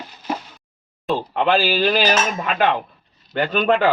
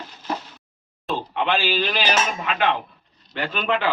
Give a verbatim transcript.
আবার এগুলো এরকম ফাটাও, বেসন ফাটাও।